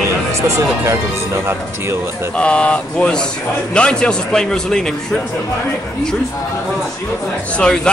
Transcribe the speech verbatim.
especially the characters know how to deal with it. Uh, was Ninetales was playing Rosalina, true? True? So that